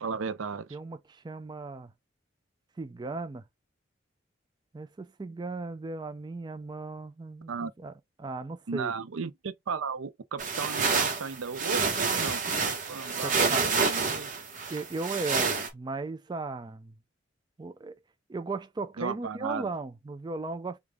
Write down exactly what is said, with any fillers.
Fala a Tem verdade. uma que chama Cigana. Essa cigana deu a minha mão. Ah, Ah, ah, não sei. não, e deixa eu te falar, o, o Capitão ainda existe ainda hoje ou não? Porque eu tô falando da Capitão, Legião Urbana, eu, eu era, mas ah, o- eu gosto de deu tocar uma no parada. violão. No violão eu gosto.